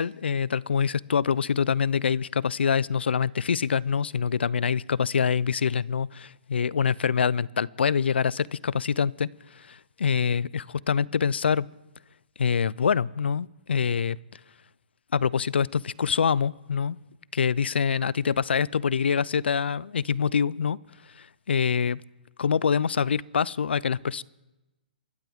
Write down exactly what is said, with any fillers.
eh, tal como dices tú, a propósito también de que hay discapacidades no solamente físicas, ¿no? Sino que también hay discapacidades invisibles, ¿no? Eh, una enfermedad mental puede llegar a ser discapacitante. Eh, es justamente pensar, eh, bueno, ¿no? Eh, a propósito de estos discursos amo, ¿no? Que dicen a ti te pasa esto por Y, Z, X motivo, ¿no? Eh, ¿cómo podemos abrir paso a que las personas